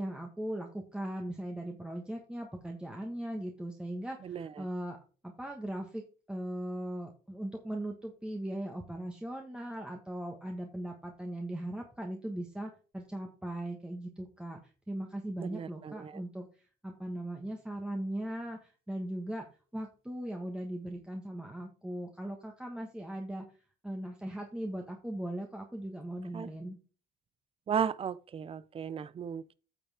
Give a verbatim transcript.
yang aku lakukan, misalnya dari projeknya, pekerjaannya gitu. Sehingga, Bener. eee, apa, grafik, eee, untuk menutupi biaya operasional atau ada pendapatan yang diharapkan itu bisa tercapai, kayak gitu, Kak. Terima kasih banyak Bener loh, Kak, banget. untuk, apa namanya, sarannya dan juga waktu yang udah diberikan sama aku. Kalau Kakak masih ada, eee, nasehat nih buat aku boleh kok, aku juga mau dengerin. Wah, oke oke. Nah, mungkin